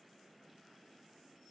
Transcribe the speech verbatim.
(no speech)